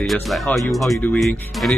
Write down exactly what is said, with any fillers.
just like, how are you, how are you doing, and then